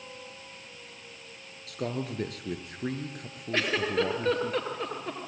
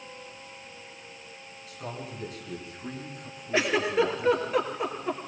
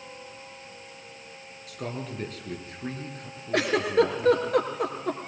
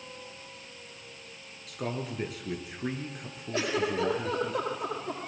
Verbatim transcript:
Scald this with three cupfuls of water, please.